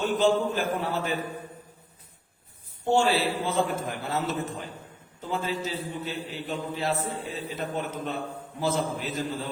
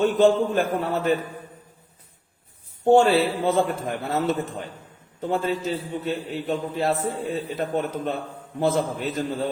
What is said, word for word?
ওই গল্পগুলো এখন আমাদের পরে মজা পেতে হয়, মানে আনন্দ পেতে হয়। তোমাদের এই টেক্সট বুকে এই গল্পটি আছে, এটা পরে তোমরা মজা পাবে, এই জন্য